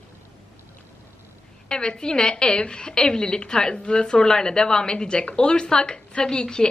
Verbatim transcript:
Evet, yine ev, evlilik tarzı sorularla devam edecek olursak tabii ki